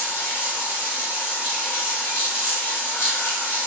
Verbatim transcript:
(no speech)